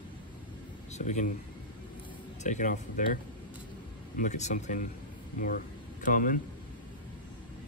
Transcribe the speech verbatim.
So we can take it off of there and look at something more common.